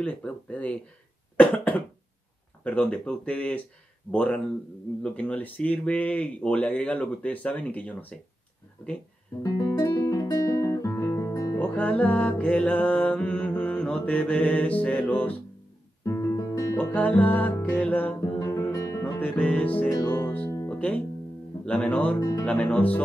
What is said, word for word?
Después ustedes, perdón, después ustedes borran lo que no les sirve o le agregan lo que ustedes saben y que yo no sé. ¿Okay? Ojalá que la no te bese los, ojalá que la no te bese los, ¿ok? La menor, la menor sol.